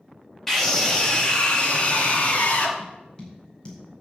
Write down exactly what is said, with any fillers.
(no speech)